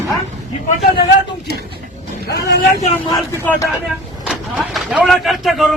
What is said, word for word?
ही पटत आहे का तुमची? माल पिकवता आल्या एवढा कष्ट करून